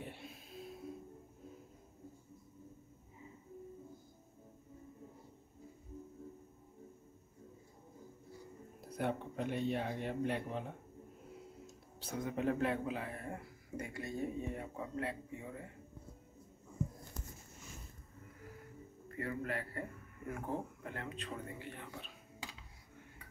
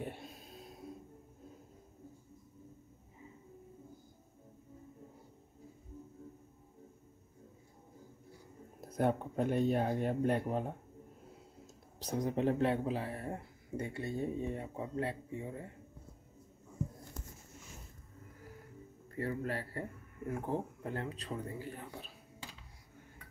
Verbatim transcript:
जैसे आपको पहले ये आ गया ब्लैक वाला, सबसे पहले ब्लैक वाला आया है, देख लीजिए ये आपका ब्लैक प्योर है, प्योर ब्लैक है। इनको पहले हम छोड़ देंगे यहाँ पर।